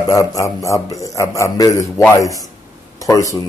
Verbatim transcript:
I, I, I, I met his wife personally.